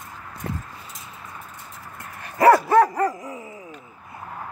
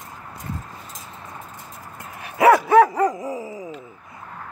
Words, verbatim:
(no speech)